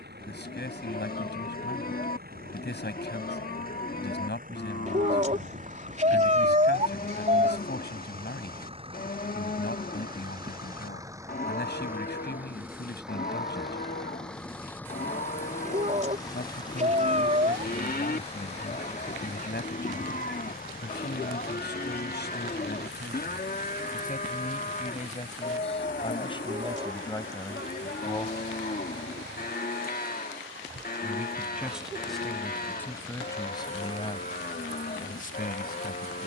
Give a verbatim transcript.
The scarcity like you Jewish man. But this I cancel. It does not resemble you. And if Miss Catherine had the misfortune to marry you, you would not let the old devil go, unless she were extremely and foolishly indulgent to you. Not because you expected the life he was left with you, continuing to a strange state of meditation. He said to me a few days afterwards, I wish we went in the right direction. Oh. And we could just stay with the two fir trees in the light and spare his happy.